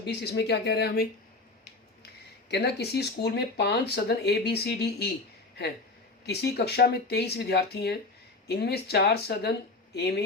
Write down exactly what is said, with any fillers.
बीस इसमें क्या कह रहा है हमें, कहना किसी स्कूल में पांच सदन A B C D E हैं, किसी कक्षा में तेईस विद्यार्थी हैं, इनमें चार सदन ए में